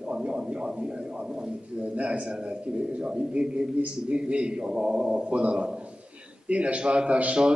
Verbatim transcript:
Ami, ami, ami, ami, amit nehezen lehet kivégezni, ami végig a, a fonalat. Éles váltással